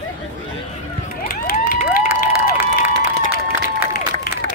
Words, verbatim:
(no speech)